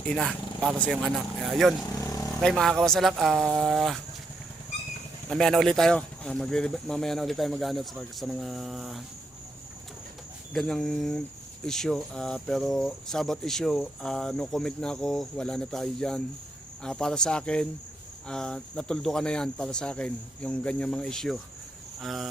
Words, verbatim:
ina para sa iyong anak. Uh, yun. Okay mga kawasalak, uh, mamaya na ulit tayo. Uh, mag mamaya na ulit tayo mag-ano sa, sa mga ganyang issue. Uh, pero sa about issue, uh, no comment na ako, wala na tayo dyan. Uh, para sa akin, uh, natuldo ka na yan para sa akin, yung ganyang mga issue. Uh,